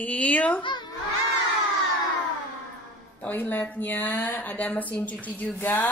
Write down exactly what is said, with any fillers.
Toiletnya ada mesin cuci juga.